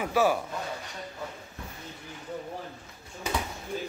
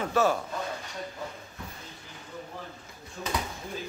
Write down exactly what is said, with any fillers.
と